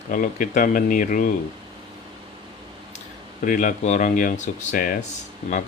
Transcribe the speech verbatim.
Kalau kita meniru perilaku orang yang sukses, maka